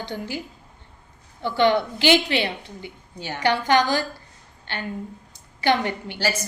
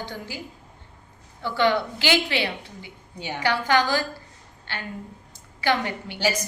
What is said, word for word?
అవుతుంది, ఒక గేట్వే అవుతుంది. Come forward and come with me. Let's